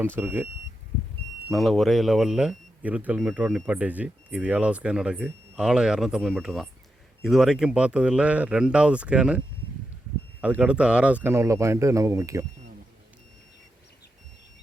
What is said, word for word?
இருக்குது. அதனால் ஒரே லெவலில் இருபத்தி ஏழு மீட்டரோட நிப்பாட்டேஜ். இது ஏழாவது ஸ்கேன் நடக்கு. ஆழம் இரநூத்தம்பது மீட்டர் தான். இது வரைக்கும் பார்த்ததில் ரெண்டாவது ஸ்கேனு, அதுக்கு அடுத்து ஆறாவது ஸ்கேன் உள்ள பாயிண்ட்டு நமக்கு முக்கியம்.